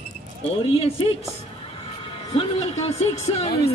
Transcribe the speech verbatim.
और ये सिक्स, फनवल का सिक्स।